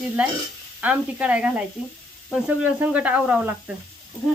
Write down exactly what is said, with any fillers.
शिजलाय आमटी करायला घालायची पण सगळं संकट आवरावं लागतं.